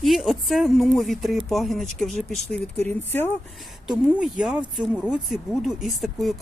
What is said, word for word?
І оце нові три пагіночки вже пішли від корінця, тому я в цьому році буду із такою